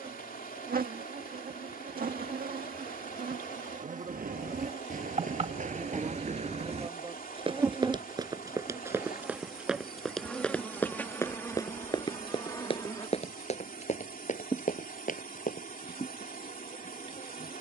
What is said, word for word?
(no speech)